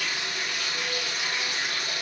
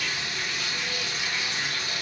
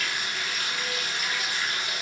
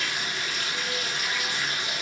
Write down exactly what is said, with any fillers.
(no speech)